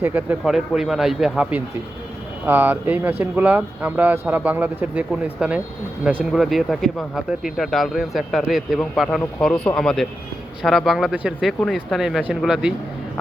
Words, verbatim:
সেক্ষেত্রে খড়ের পরিমাণ আসবে হাফ ইঞ্চি। আর এই মেশিনগুলো আমরা সারা বাংলাদেশের যে কোনো স্থানে মেশিনগুলো দিয়ে থাকি এবং হাতে তিনটা ডাল রেঞ্জ, একটা রেত এবং পাঠানো খরচও আমাদের। সারা বাংলাদেশের যে কোনো স্থানে এই মেশিনগুলো দিই।